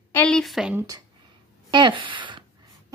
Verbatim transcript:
elephant. F